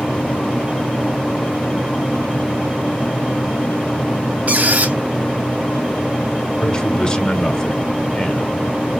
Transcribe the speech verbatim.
Pressure listening to nothing. And